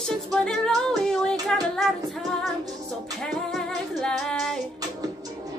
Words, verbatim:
Running low, we ain't got a lot of time, so pack light.